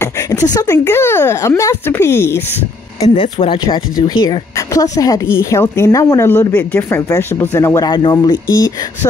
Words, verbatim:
into something good, a masterpiece. And that's what I tried to do here. Plus, I had to eat healthy, and I wanted a little bit different vegetables than what I normally eat. So